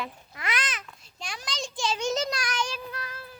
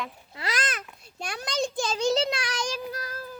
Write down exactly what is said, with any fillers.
നമ്മൾ ചെവിയിൽ നായങ്ങ